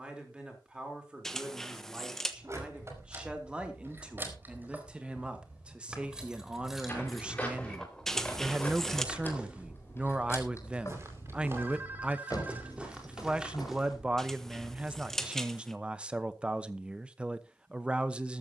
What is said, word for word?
might have been a power for good in his life. She might have shed light into it and lifted him up to safety and honor and understanding. They had no concern with me, nor I with them. I knew it, I felt it. The flesh and blood body of man has not changed in the last several thousand years till it arouses